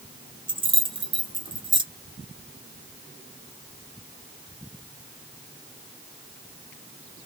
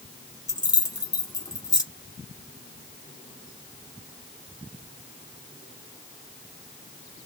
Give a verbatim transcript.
(no speech)